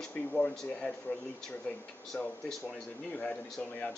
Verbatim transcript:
H P warranty ahead for a litre of ink, so this one is a new head and it's only had